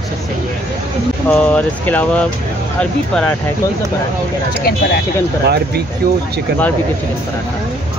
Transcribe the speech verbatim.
सही है। और इसके अलावा अरबी पराठा है, कौन सा paratha? Chicken paratha. Chicken paratha, barbecue chicken, barbecue chicken paratha.